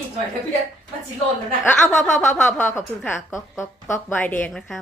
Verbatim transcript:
หน่อยนะพี่มันสิโลนแล้วนะเอาพอพอพอพอพอขอบคุณค่ะก๊อกก๊อกก๊อกใบแดงนะคะ